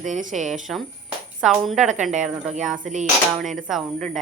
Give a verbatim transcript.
ഇതിന് ശേഷം സൗണ്ട് അടക്കണ്ടായിരുന്നു കേട്ടോ, ഗ്യാസ് ലീക്ക് ആവണേൻ്റെ സൗണ്ട് ഉണ്ടായിരുന്നു.